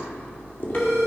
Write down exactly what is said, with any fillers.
(no speech)